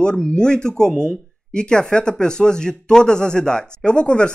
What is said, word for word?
dor muito comum e que afeta pessoas de todas as idades. Eu vou conversar